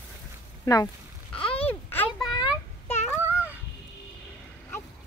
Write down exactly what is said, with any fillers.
Now.